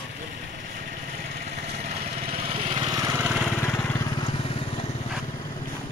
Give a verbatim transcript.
(no speech)